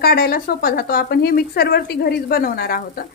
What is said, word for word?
काढायला सोपा जातो. आपण हे मिक्सरवरती घरीच बनवणार आहोत.